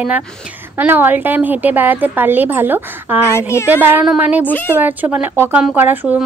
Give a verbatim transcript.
না, মানে all time হেঁটে বেড়াতে পারলেই ভালো। আর হেঁটে বেড়ানো মানে বুঝতে পারছো মানে অকাম করা শুরু